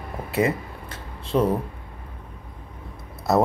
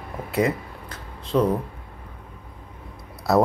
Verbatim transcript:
Okay, so I want